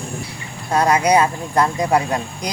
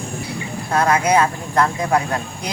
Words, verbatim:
তার আগে আপনি জানতে পারবেন কি